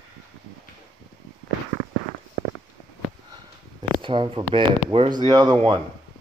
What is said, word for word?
It's time for bed. Where's the other one?